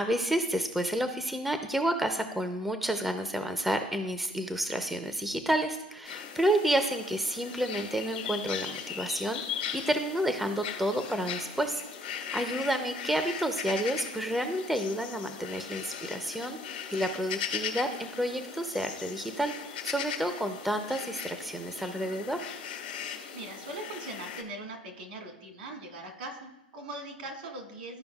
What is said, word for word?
A veces, después de la oficina, llego a casa con muchas ganas de avanzar en mis ilustraciones digitales, pero hay días en que simplemente no encuentro la motivación y termino dejando todo para después. Ayúdame, ¿qué hábitos diarios pues realmente ayudan a mantener la inspiración y la productividad en proyectos de arte digital, sobre todo con tantas distracciones alrededor? Mira, suele funcionar tener una pequeña rutina al llegar a casa, como dedicar solo diez